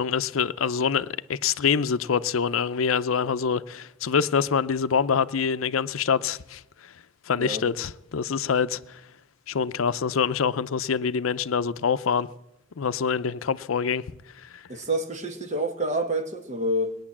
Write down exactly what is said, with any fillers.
ist für, also so eine Extremsituation irgendwie. Also einfach so zu wissen, dass man diese Bombe hat, die eine ganze Stadt vernichtet. Das ist halt schon krass. Das würde mich auch interessieren, wie die Menschen da so drauf waren, was so in deren Kopf vorging. Ist das geschichtlich aufgearbeitet, oder?